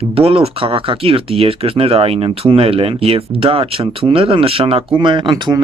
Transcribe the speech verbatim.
Բոլոր քաղաքակիրթ երկրները այն ընդունել են, եւ դա չընդունելը նշանակում է ընդունել